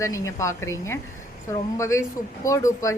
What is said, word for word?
தான் நீங்கள் பார்க்குறீங்க. ஸோ ரொம்பவே சூப்பர் டூப்பர்